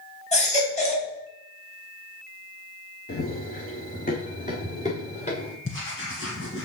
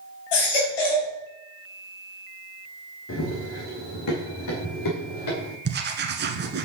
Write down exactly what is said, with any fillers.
(no speech)